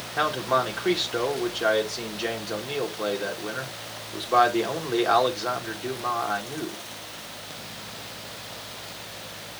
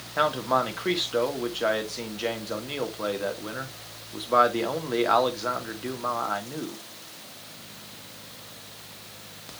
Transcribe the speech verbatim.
Count of Monte Cristo, which I had seen James O'Neill play that winter, was by the only Alexandre Dumas I knew.